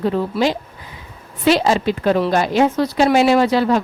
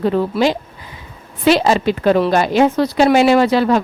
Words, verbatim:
रूप में से अर्पित करूंगा। यह सोचकर मैंने वह जल